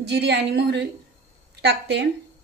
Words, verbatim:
जिरे आणि मोहरी टाकते।